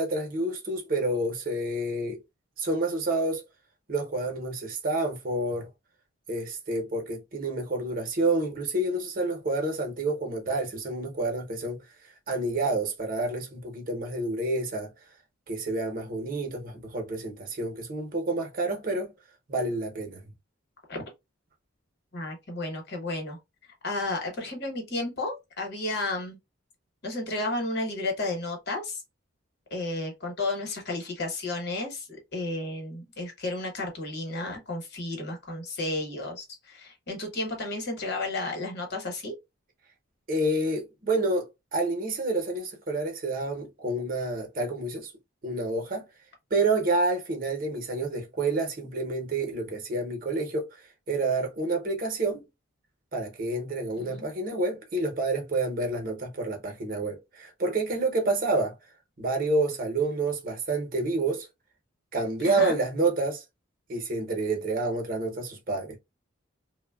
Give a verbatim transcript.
Tras Justus, pero se, son más usados los cuadernos Stanford, este, porque tienen mejor duración. Inclusive ya no se usan los cuadernos antiguos como tal, se usan unos cuadernos que son anillados para darles un poquito más de dureza, que se vean más bonitos, más mejor presentación, que son un poco más caros, pero valen la pena. Ah, qué bueno, qué bueno. Ah, por ejemplo, en mi tiempo había, mm, nos entregaban una libreta de notas eh, con todas nuestras calificaciones, eh, es que era una cartulina con firmas, con sellos. ¿En tu tiempo también se entregaban la- las notas así? Eh, bueno, al inicio de los años escolares se daban con una, tal como dices, una hoja, pero ya al final de mis años de escuela, simplemente lo que hacía mi colegio era dar una aplicación para que entren a una Ujú. página web y los padres puedan ver las notas por la página web. Porque, ¿qué es lo que pasaba? Varios alumnos bastante vivos cambiaban Ajá. las notas y se entre- le entregaban otras notas a sus padres.